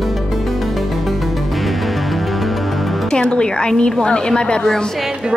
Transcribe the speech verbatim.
Chandelier. I need one oh, in my bedroom. Chandelier.